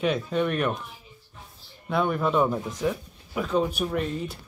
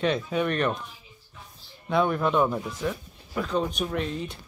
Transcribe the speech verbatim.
Okay, here we go. Now we've had our medicine, we're going to read